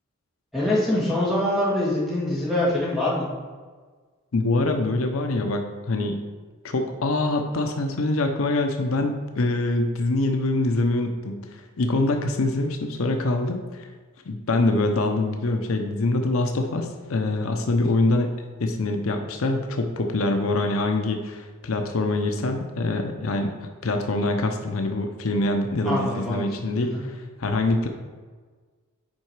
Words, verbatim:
Enes'im son zamanlarda izlediğin dizi veya film var mı? Bu ara böyle var ya bak hani çok aa hatta sen söyleyince aklıma geldi. Şimdi ben e, dizinin yeni bölümünü izlemeyi unuttum. İlk on dakikasını izlemiştim, sonra kaldı. Ben de böyle daldım gidiyorum. Şey, dizinin adı Last of Us. E, aslında bir oyundan esinlenip yapmışlar. Çok popüler bu ara, hani hangi platforma girsen e, yani platformdan kastım hani bu film ya ya da dizi Anladım, izlemek anladım. için değil. Herhangi bir